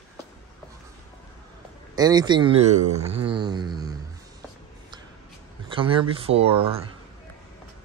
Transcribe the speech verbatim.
Anything new? Hmm. We've come here before.